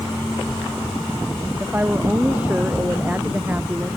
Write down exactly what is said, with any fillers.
If I were only sure it would add to the happiness